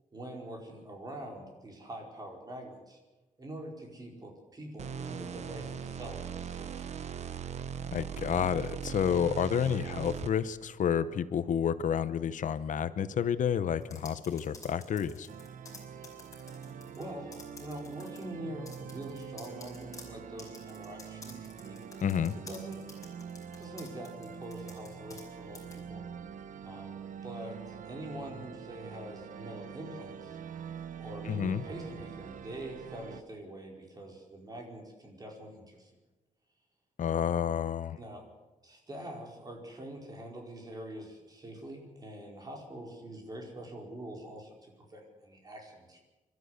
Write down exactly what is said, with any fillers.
when working around these high-powered magnets in order to keep both people and the land itself. I got it. So, are there any health risks for people who work around really strong magnets every day, like in hospitals or factories? Well, you know, working near really strong magnets like those in our Mm-hmm. it doesn't, doesn't exactly pose a health risk for most people. Um, but anyone who, say, has metal implants or maybe a Mm-hmm. pacemaker, they've got to stay away because the magnets can definitely interfere. Oh, Now, staff are trained to handle these areas safely, and hospitals use very special rules also to prevent any accidents.